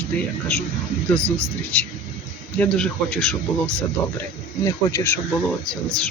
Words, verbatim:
Я кажу, до зустрічі. Я дуже хочу, щоб було все добре. І не хочу, щоб було цього.